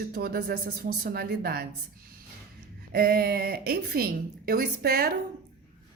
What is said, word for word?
de todas essas funcionalidades. É, enfim, eu espero